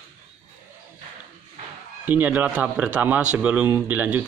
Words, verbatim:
Ini adalah tahap pertama sebelum dilanjutkan